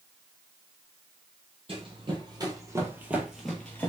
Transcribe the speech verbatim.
(no speech)